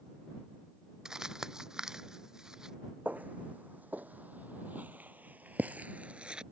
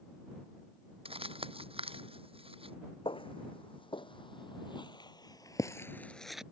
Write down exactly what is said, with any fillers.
(no speech)